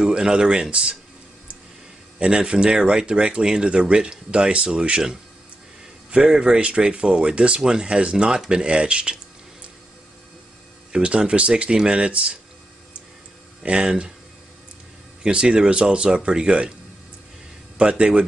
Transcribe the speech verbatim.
another rinse. And then from there right directly into the R I T dye solution. Very, very straightforward. This one has not been etched. It was done for sixty minutes, and you can see the results are pretty good. But they would